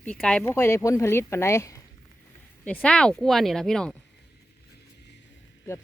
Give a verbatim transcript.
ปีกายบ่ค่อยได้ผลผลิตปานใดได้เศร้ากลัวนี่แหละพี่น้องเกือบ